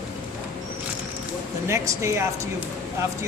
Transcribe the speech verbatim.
The next day after you after you